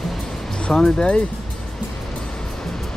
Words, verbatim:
Sunny day.